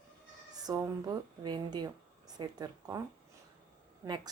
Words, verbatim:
சோம்பு வெந்தயம் சேர்த்துருக்கோம். நெக்ஸ்ட்